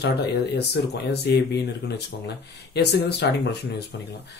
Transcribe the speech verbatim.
Start S இருக்கும், S A பின்னு இருக்குன்னு வச்சுக்கோங்களேன். எஸ்ங்கிறது ஸ்டார்டிங் ப்ரொடக்ஷன் யூஸ் பண்ணிக்கலாம்.